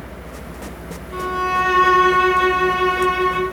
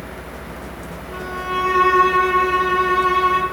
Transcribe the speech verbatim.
(no speech)